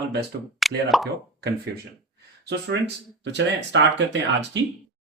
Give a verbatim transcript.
Best to clear up your confusion. So students, तो चलें start करते हैं आज की